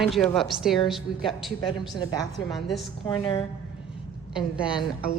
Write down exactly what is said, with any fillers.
Mind you of upstairs, we've got two bedrooms and a bathroom on this corner, and then a